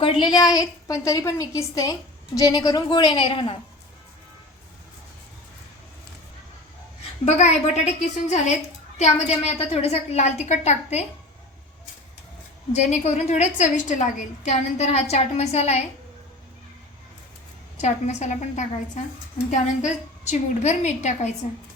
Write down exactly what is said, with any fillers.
कडलेले आहेत पण तरी पण मी किसते जेणेकरून गोळे नाही राहणार. बघा हे बटाटे किसून झालेत. त्यामध्ये मी आता थोडंसं लाल तिखट टाकते जेणेकरून थोडे चविष्ट लागेल. त्यानंतर हा चाट मसाला आहे, चाट मसाला पण टाकायचा आणि त्यानंतर चिमूटभर मीठ टाकायचं.